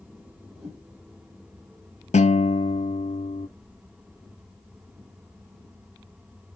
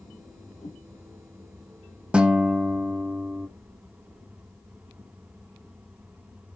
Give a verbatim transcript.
(no speech)